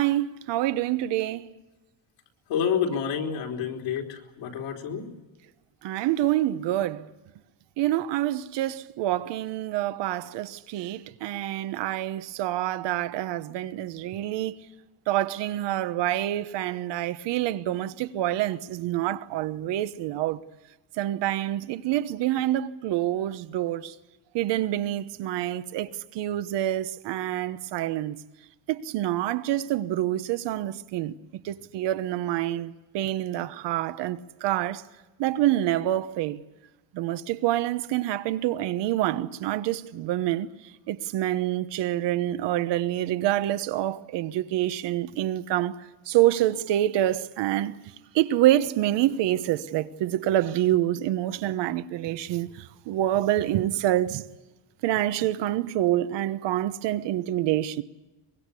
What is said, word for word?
Hi, how are you doing today? Hello, good morning. I'm doing great. What about you? I'm doing good. You know, I was just walking uh, past a street and I saw that a husband is really torturing her wife, and I feel like domestic violence is not always loud. Sometimes it lives behind the closed doors, hidden beneath smiles, excuses, and silence. It's not just the bruises on the skin, it is fear in the mind, pain in the heart, and scars that will never fade. Domestic violence can happen to anyone, it's not just women, it's men, children, elderly, regardless of education, income, social status, and it wears many faces like physical abuse, emotional manipulation, verbal insults, financial control, and constant intimidation.